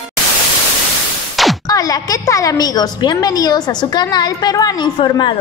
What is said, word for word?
Hola, ¿qué tal amigos? Bienvenidos a su canal Peruano Informado.